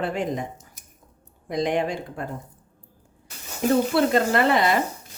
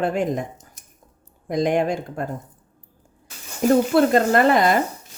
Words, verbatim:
போடவே இல்லை, வெள்ளையாகவே இருக்குது பாருங்கள். இது உப்பு இருக்கிறதுனால